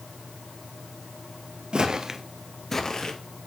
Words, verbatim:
(no speech)